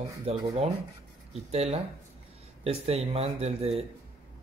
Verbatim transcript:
de algodón y tela, este imán del de